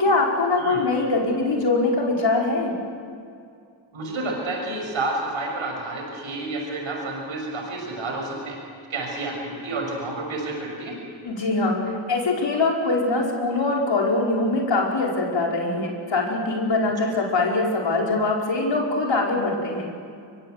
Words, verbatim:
क्या आपको ना कोई नई गतिविधि जोड़ने का विचार है? मुझे तो लगता है कि साफ सफाई पर आधारित खेल या फिर नव फन क्विज काफी असरदार हो सकते हैं। तो क्या ऐसी एक्टिविटी और जगहों पर भी असर करती है? जी हाँ, ऐसे खेल और क्विज ना स्कूलों और कॉलोनियों में काफी असरदार रहे हैं। साथ ही टीम बनाकर अच्छा। सफाई या सवाल जवाब से लोग खुद आगे बढ़ते हैं।